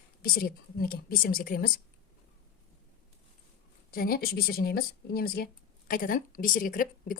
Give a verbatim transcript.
бисерге, мінекей, бисерімізге кіреміз. Және үш бисер жинаймыз. Инемізге қайтадан бисерге кіріп,